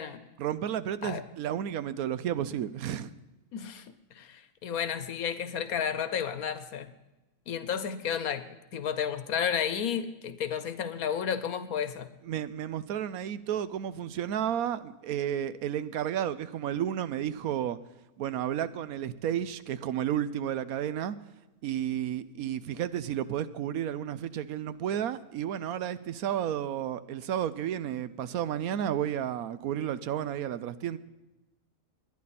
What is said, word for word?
Romper las pelotas es la única metodología posible. Y bueno, sí, hay que ser cara rata y mandarse. Y entonces, ¿qué onda? Tipo, ¿te mostraron ahí? ¿Te te conseguiste algún laburo? ¿Cómo fue eso? Me, me mostraron ahí todo cómo funcionaba. Eh, el encargado, que es como el uno, me dijo, bueno, habla con el stage, que es como el último de la cadena, y, y fíjate si lo podés cubrir alguna fecha que él no pueda. Y bueno, ahora este sábado, el sábado que viene, pasado mañana, voy a cubrirlo al chabón ahí a la trastienda.